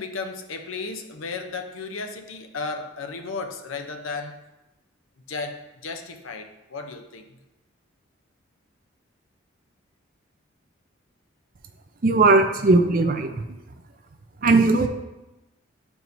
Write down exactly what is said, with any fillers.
becomes a place where the curiosity are rewards rather than ju- justified. What do you think? You are absolutely right. And you know,